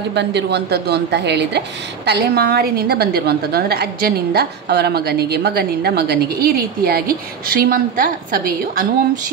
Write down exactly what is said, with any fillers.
ಬಂದಿರುವಂತದ್ದು ಅಂತ ಹೇಳಿದ್ರೆ ತಲೆಮಾರಿನಿಂದ ಬಂದಿರುವಂತದ್ದು ಅಂದ್ರೆ ಅಜ್ಜನಿಂದ ಅವರ ಮಗನಿಗೆ ಮಗನಿಂದ ಮಗನಿಗೆ ಈ ರೀತಿಯಾಗಿ ಶ್ರೀಮಂತ ಸಭೆಯು ಅನುವಂಶಿ